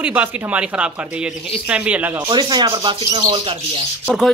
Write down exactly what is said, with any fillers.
पूरी बास्केट हमारी खराब कर दी। ये देखिए इस टाइम भी ये लगा और इसने यहाँ पर बास्केट में होल कर दिया है। और